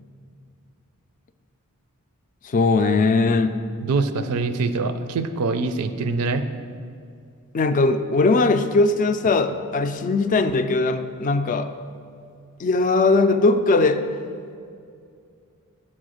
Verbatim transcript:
そうね。どうですか、それについては。結構いい線いってるんじゃない？なんか、俺もなんか引き寄せのさ、あれ信じたいんだけど、ななんか、いやー、なんかどっかで、